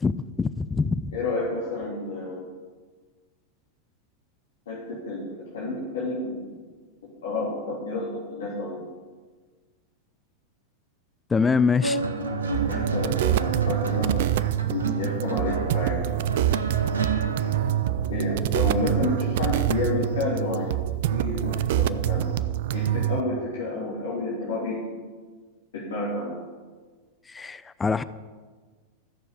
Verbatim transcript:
ايه رأيك مثلا حتة ال... خلينا نتكلم في الآراء والتفضيلات الناس عموما. تمام ماشي. إن أنت مثلا يحكم عليك بحاجة، إيه لو مثلا مش حاجة هي مثال معين تيجي تقول كده مثلا، إيه أول فكرة أو أول انطباع إيه في دماغك عنه؟ على